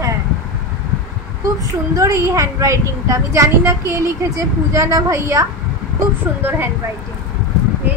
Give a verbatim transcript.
হ্যাঁ খুব সুন্দর এই হ্যান্ডরাইটিংটা, আমি জানি না কে লিখেছে, পূজা না ভাইয়া, খুব সুন্দর হ্যান্ডরাইটিং।